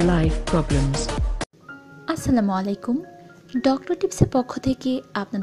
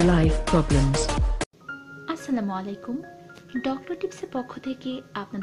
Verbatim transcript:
Life problems. আসসালামু আলাইকুম, doctor টিপসের পক্ষ থেকে আপনাদের